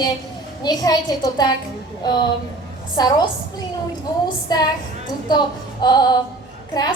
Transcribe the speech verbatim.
Nechajte to tak um, sa rozplynúť v ústach, túto uh, krásnu